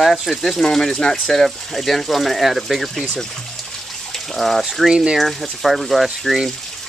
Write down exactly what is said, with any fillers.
Blaster at this moment is not set up identical. I'm going to add a bigger piece of uh, screen there. That's a fiberglass screen.